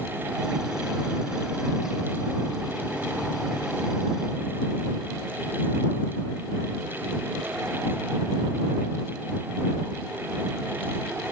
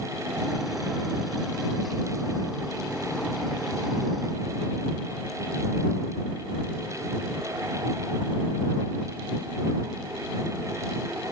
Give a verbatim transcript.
(no speech)